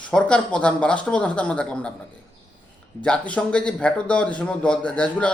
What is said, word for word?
সরকার প্রধান বা রাষ্ট্রপ্রধানের সাথে আমরা দেখলাম না আপনাকে। জাতিসংঘে যে ভ্যাটো দেওয়া যে সময় দেশগুলো